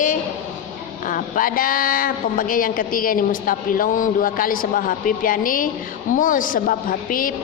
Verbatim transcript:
Ha, pada pembagian yang ketiga ini mustafilong dua kali sebab Habib, yakni mus sebab Habib